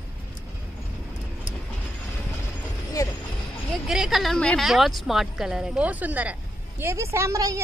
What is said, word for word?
ये ये grey colour में है, बहुत स्मार्ट कलर है, बहुत सुंदर है। ये भी सैमराई